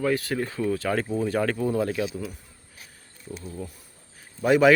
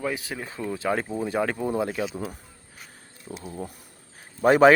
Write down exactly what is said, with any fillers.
വയസ്സിൽ ഓ ചാടിപ്പോകുന്നു ചാടിപ്പോകുന്നു വലയ്ക്കകത്തുനിന്ന്. ഓഹോ bye bye.